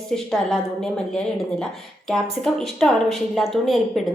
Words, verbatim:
ഇഷ്ടമല്ല, അതുകൊണ്ട് ഞാൻ മല്ലിയില ഇടുന്നില്ല. ക്യാപ്സിക്കം ഇഷ്ടമാണ്, പക്ഷേ ഇല്ലാത്തതുകൊണ്ട് ഞാനിപ്പോൾ ഇടുന്നു.